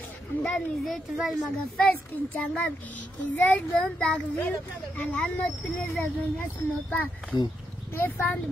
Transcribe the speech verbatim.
Ndani zetu Valmaga first in Changabi. Ils ont un parvenu à la note pénètre dans un national park.